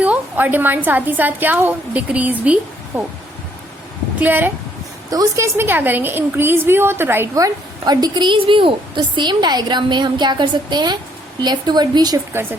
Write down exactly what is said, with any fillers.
हो और डिमांड साथ ही साथ क्या हो, डिक्रीज भी हो। क्लियर है? तो उस केस में क्या करेंगे, इंक्रीज भी हो तो राइट वर्ड और डिक्रीज भी हो तो सेम डायग्राम में हम क्या कर सकते हैं, लेफ्ट वर्ड भी शिफ्ट कर सकते हैं।